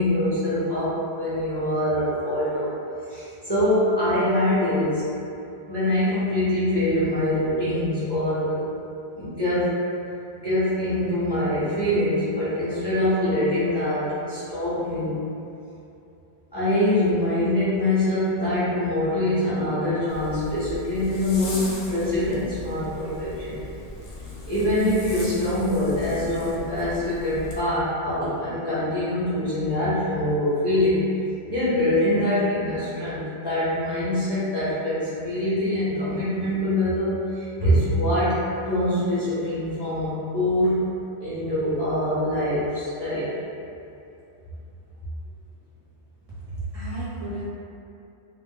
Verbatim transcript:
yourself up when you are fall down. So I had days when I completely failed my routines or gave gave into my feelings, but instead of letting that stop me, I reminded myself that tomorrow is another chance. Discipline is about resilience, not perfection. Even if you stumble, as long as you get back up and continue choosing action over feeling, you're building that inner strength. That mindset, that flexibility, and commitment together is what turns discipline from a core into a lifestyle. I couldn't